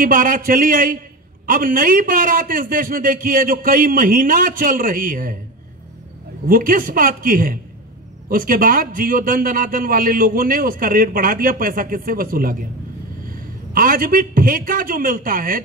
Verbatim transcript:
बारात चली आई। अब नई बारात इस देश में देखी है जो कई महीना चल रही है, वो किस बात की है? उसके बाद जियो दन दनादन वाले लोगों ने उसका रेट बढ़ा दिया, पैसा किससे वसूला गया? आज भी ठेका जो मिलता है